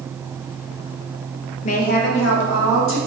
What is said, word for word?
May heaven help all to